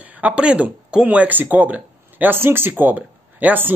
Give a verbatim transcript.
Aprendam como é que se cobra. É assim que se cobra. É assim.